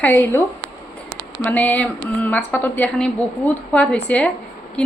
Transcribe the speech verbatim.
খাই আহিলোঁ মানে মাছ পাতত দিয়াখিনি বহুত সোৱাদ হৈছে।